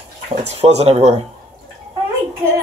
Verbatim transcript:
It's fuzzing everywhere. Oh my god.